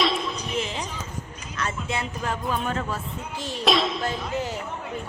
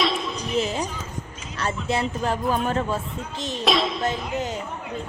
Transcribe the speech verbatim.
ये आद्यांत बाबू आमर बसिकी मोबाइल